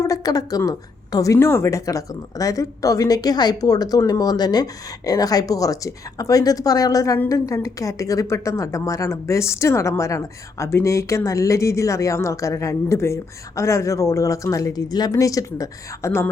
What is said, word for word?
അവിടെ കിടക്കുന്നു, ടൊവിനോ ഇവിടെ കിടക്കുന്നു. അതായത് ടൊവിനോയ്ക്ക് ഹൈപ്പ് കൊടുത്ത് ഉണ്ണിമുഖം തന്നെ ഹൈപ്പ് കുറച്ച്. അപ്പോൾ അതിൻ്റെ അകത്ത് പറയാനുള്ളത് രണ്ടും രണ്ട് കാറ്റഗറിപ്പെട്ട നടന്മാരാണ്, ബെസ്റ്റ് നടന്മാരാണ്. അഭിനയിക്കാൻ നല്ല രീതിയിൽ അറിയാവുന്ന ആൾക്കാർ രണ്ട് പേരും. അവരവരുടെ റോളുകളൊക്കെ നല്ല രീതിയിൽ അഭിനയിച്ചിട്ടുണ്ട്. അത് നമ്മൾ